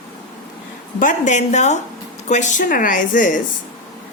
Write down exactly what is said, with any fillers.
But then the question arises,